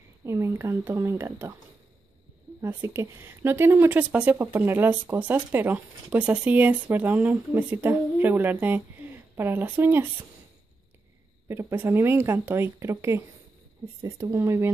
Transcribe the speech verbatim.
Y me encantó, me encantó. Así que no tiene mucho espacio para poner las cosas, pero pues así es, ¿verdad? Una mesita regular de para las uñas. Pero pues a mí me encantó y creo que este, estuvo muy bien.